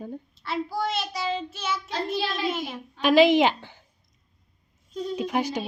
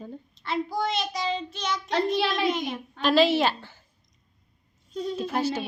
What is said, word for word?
आणि पोहे तर ती अनैया ती फास्ट